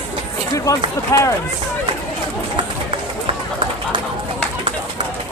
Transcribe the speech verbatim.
Good one for the parents.